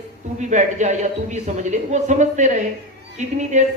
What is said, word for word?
तू भी बैठ जा या तू भी समझ ले, वो समझते रहे। कितनी देर